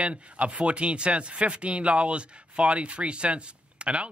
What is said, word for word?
up fourteen cents, fifteen dollars and forty-three cents an ounce.